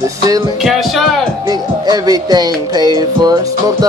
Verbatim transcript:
The ceiling, cash out, nigga, everything paid for. Smoked